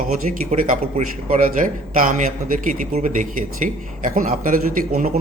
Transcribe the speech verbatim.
সহজে কি করে কাপড় পরিষ্কার করা যায় তা আমি আপনাদেরকে ইতিপূর্বে দেখিয়েছি। এখন আপনারা যদি অন্য কোনো